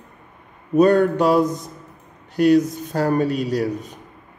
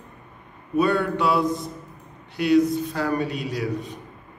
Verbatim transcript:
Where does his family live?